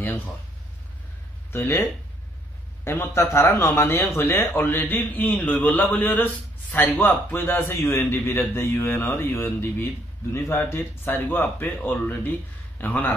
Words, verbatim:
yang kho toile emotta thara nomaniyan khole already in loibolla boli or sarigo appoida ase U N D P red the U N or U N D P duni party sarigo appe already ehon